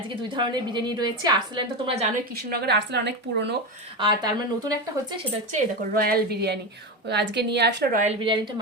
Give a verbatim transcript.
আজকে দুই ধরনের বিরিয়ানি রয়েছে। আর্সেলানটা তোমরা জানোই কৃষ্ণনগরের আর্সেলান অনেক পুরনো, আর তার মানে নতুন একটা হচ্ছে সেটা হচ্ছে এই দেখো রয়্যাল বিরিয়ানি। আজকে নিয়ে আসলো রয়্যাল বিরিয়ানিটা।